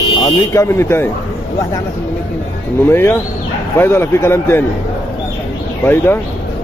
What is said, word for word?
عاملين كام النتاية؟ الواحدة عاملة ثمانمية جنيه. ثمانمية؟ فايدة ولا في كلام تاني؟ فايدة؟